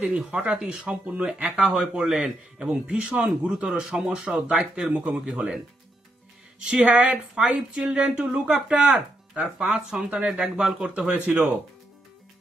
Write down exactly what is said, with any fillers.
তিনি হঠাৎই সম্পূর্ণ একা হয়ে পড়লেন এবং ভীষণ গুরুতর সমস্যা ও দায়িত্বের মুখোমুখি হলেন। She had five children to look after. তার পাঁচ সন্তানের দেখভাল করতে হয়েছিল।